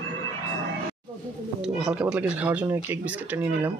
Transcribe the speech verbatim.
তো হালকা পাতলা কিছু খাওয়ার জন্য কেক বিস্কিটটা নিয়ে নিলাম।